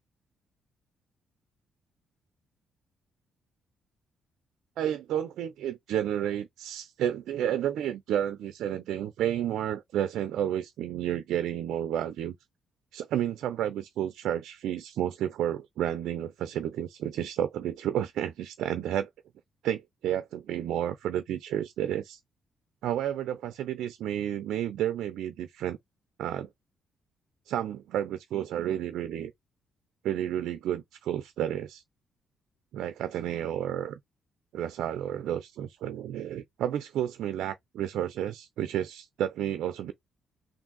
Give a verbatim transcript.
I don't think it generates, it, I don't think it guarantees anything. Paying more doesn't always mean you're getting more value. So, I mean, some private schools charge fees mostly for branding of facilities, which is totally true. I understand that. I think they have to pay more for the teachers, that is. However, the facilities may, may, there may be different, uh, some private schools are really, really, really, really good schools, that is, like Ateneo or Lasal or those things. But uh, public schools may lack resources, which is that may also be